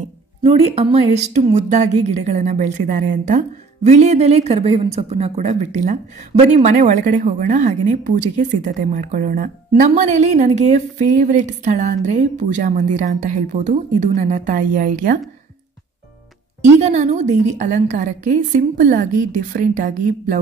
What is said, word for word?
ನೋಡಿ ಅಮ್ಮ ಎಷ್ಟು ಮುದ್ದಾಗಿ ಗಿಡಗಳನ್ನು ಬೆಳೆಸಿದ್ದಾರೆ ಅಂತ. ವಿಳಿಯದಲ್ಲೇ ಕರಿಬೇವಿನ ಸೊಪ್ಪನ್ನ ಕೂಡ ಬಿಟ್ಟಿಲ್ಲ. ಬನ್ನಿ ಮನೆ ಒಳಗಡೆ ಹೋಗೋಣ, ಹಾಗೆಯೇ ಪೂಜೆಗೆ ಸಿದ್ಧತೆ ಮಾಡ್ಕೊಳ್ಳೋಣ. ನಮ್ಮನೇಲಿ ನನಗೆ ಫೇವ್ರೆಟ್ ಸ್ಥಳ ಅಂದರೆ ಪೂಜಾ ಮಂದಿರ ಅಂತ ಹೇಳ್ಬೋದು. ಇದು ನನ್ನ ತಾಯಿಯ ಐಡಿಯಾ. ಈಗ ನಾನು ದೇವಿ ಅಲಂಕಾರಕ್ಕೆ ಸಿಂಪಲ್ ಆಗಿ ಡಿಫ್ರೆಂಟ್ ಆಗಿ ಬ್ಲೌಸ್